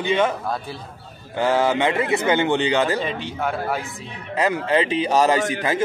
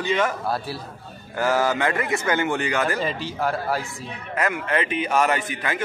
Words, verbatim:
बोलिएगा आदिल। मैट्रिक की स्पेलिंग बोलिएगा Adil. A T R I C M A T R I C. Thank you.